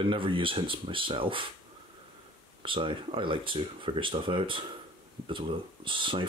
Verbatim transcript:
I never use hints myself, because I, I like to figure stuff out. A bit of a sci-fi